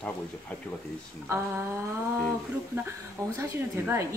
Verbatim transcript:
하고 이제 발표가 되어 있습니다. 아, 네. 그렇구나. 어, 사실은 제가 음.